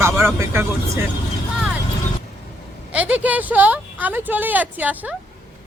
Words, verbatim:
বাবার অপেক্ষা করছে। এদিকে এসো, আমি চলে যাচ্ছি। আসো।